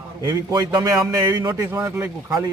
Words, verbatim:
એવી કોઈ તમે અમને એવી નોટિસમાં નથી લખ્યું ખાલી